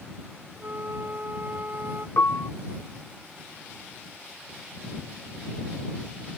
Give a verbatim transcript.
(no speech)